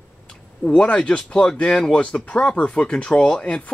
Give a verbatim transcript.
What I just plugged in was the proper foot control, and